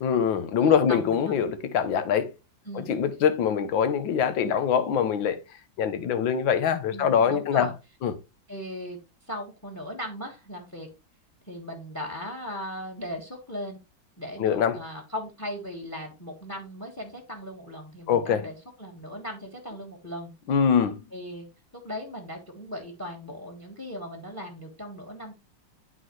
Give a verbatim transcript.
Ừm, ừm, đúng rồi, mình Đồng ý cũng không? hiểu được cái cảm giác đấy. Có Ừm. chịu bứt rứt mà mình có những cái giá trị đóng góp mà mình lại nhận được cái đồng lương như vậy ha, rồi sau Ừm, đó như đúng thế rồi. nào? Ừm. Thì sau khoảng nửa năm á làm việc thì mình đã, a, đề xuất lên để Nửa được, năm. ờ, không thay vì là một năm mới xem xét tăng lương một lần thì mình Ô đã kê. đề xuất là nửa năm xem xét tăng lương một lần. Ừm. Thì lúc đấy mình đã chuẩn bị toàn bộ những cái gì mà mình đã làm được trong nửa năm.